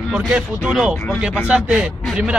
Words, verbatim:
¿Por qué futuro? Porque pasaste primera